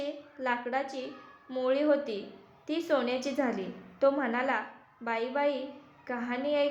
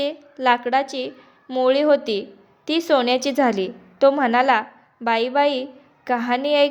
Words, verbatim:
लाकडाची मोळी होती ती सोन्याची झाली. तो म्हणाला, बाई बाई, कहाणी ऐक